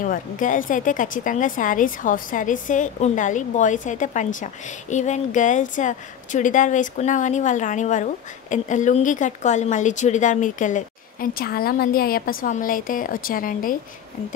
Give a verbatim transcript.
Girls అయితే ఖచ్చితంగా saris half శారీసే ఉండాలి, బాయ్స్ అయితే పంచ. ఈవెన్ గర్ల్స్ చుడిదార్ వేసుకున్నా కానీ వాళ్ళు రానివ్వరు, లుంగి కట్టుకోవాలి మళ్ళీ చుడిదార్ మీదకి వెళ్ళి. అండ్ చాలామంది అయ్యప్ప స్వాములు అయితే వచ్చారండి. అంతే.